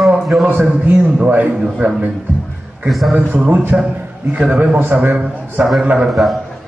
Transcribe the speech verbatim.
Yo los entiendo a ellos realmente, que están en su lucha y que debemos saber, saber la verdad.